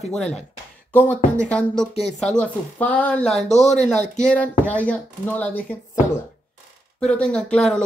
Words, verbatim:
figura de like. ¿Cómo están dejando que saluda a sus fans, la adoren, la quieran? Y a ella no la dejen saludar. Pero tengan claro lo